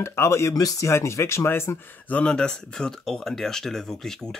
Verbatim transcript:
Aber ihr müsst sie halt nicht wegschmeißen, sondern das wird auch an der Stelle wirklich gut.